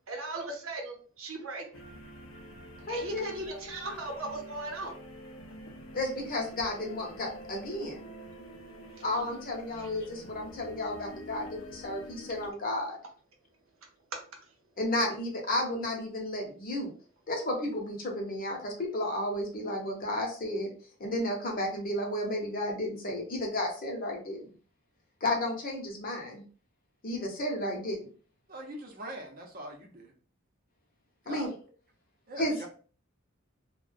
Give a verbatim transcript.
and all of a sudden, she pregnant. And he couldn't even tell her what was going on. That's because God didn't want God again. All I'm telling y'all is this: what I'm telling y'all about the God that we serve. He said, "I'm God," and not even I will not even let you. That's what people be tripping me out, because people will always be like, "Well, God said," and then they'll come back and be like, "Well, maybe God didn't say it." Either God said it or He didn't. God don't change His mind. He either said it or He didn't. No, you just ran. That's all you did. I mean, yeah, his. Yeah.